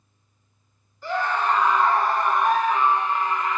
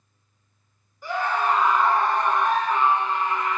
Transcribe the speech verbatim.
(no speech)